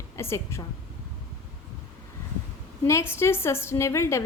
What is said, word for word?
et cetera. Next is sustainable development.